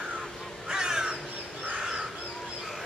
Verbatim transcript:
(no speech)